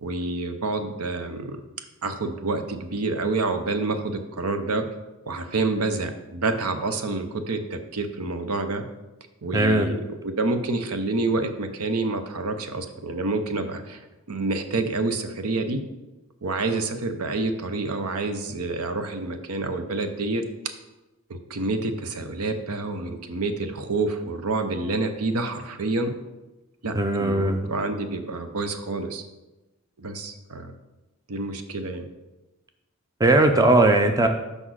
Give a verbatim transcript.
وباقعد آمم آخُد وقت كبير أوي عقبال ما آخُد القرار ده، وحرفيًا بازهق، باتعب أصلًا من كتر التفكير في الموضوع ده، و إمم. وده ممكن يخلّيني واقف مكاني ما اتحركش أصلًا، يعني ممكن أبقى محتاج أوي السفرية دي، وعايز أسافر بأي طريقة، وعايز أروح المكان أو البلد ديّة، من كمية التساؤلات بقى ومن كمية الخوف والرعب اللي أنا فيه ده حرفيًا، لأ إمم. الموضوع عندي بيبقى بايظ خالص، بس فدي المشكلة يعني. فهمت آه، يعني أنت